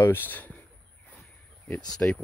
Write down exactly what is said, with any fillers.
post, it's stapled.